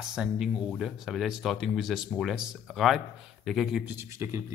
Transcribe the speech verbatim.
ascending order, ça veut dire starting with the smallest, right? لكي